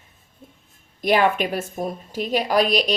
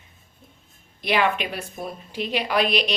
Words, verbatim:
ये half table spoon, ठीक है। और ये